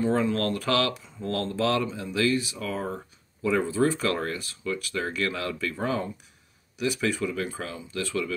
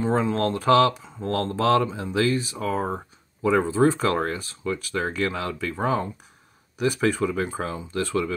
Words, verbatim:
We're running along the top, along the bottom, and these are whatever the roof color is, which there again I would be wrong. This piece would have been chrome, this would have been